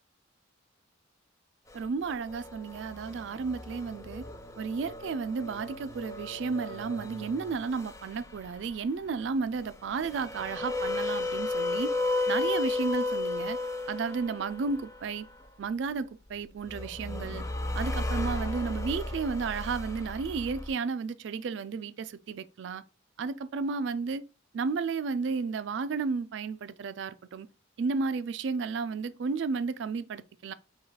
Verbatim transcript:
ரொம்ப அழகா சொன்னீங்க. அதாவது ஆரம்பத்திலேயே வந்து ஒரு இயற்கைய வந்து பாதிக்கக்கூடிய விஷயமெல்லாம் வந்து என்னென்னலாம் நம்ம பண்ணக்கூடாது, என்னென்னலாம் வந்து அத பாதுகாக்க அழகா பண்ணலாம் அப்படின்னு சொல்லி நெறைய விஷயங்கள் சொன்னீங்க. அதாவது இந்த மக்கும் குப்பை, மங்காத குப்பை போன்ற விஷயங்கள். அதுக்கப்புறமா வந்து நம்ம வீட்லயே வந்து அழகா வந்து நெறைய இயற்கையான வந்து செடிகள் வந்து வீட்ட சுத்தி வைக்கலாம். அதுக்கப்புறமா வந்து நம்மளே வந்து இந்த வாகனம் பயன்படுத்துறதா இருக்கட்டும், இந்த மாரி விஷயங்கள்லாம் வந்து கொஞ்சம் வந்து கம்மிப்படுத்திக்கலாம்.